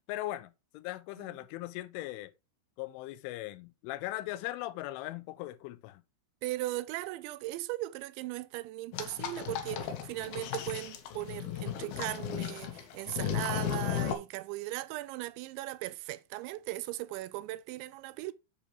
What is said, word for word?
Pero bueno, son de esas cosas en las que uno siente, como dicen, las ganas de hacerlo, pero a la vez un poco de culpa. Pero claro, yo eso yo creo que no es tan imposible porque finalmente pueden poner entre carne, ensalada y carbohidratos en una píldora perfectamente. Eso se puede convertir en una píldora.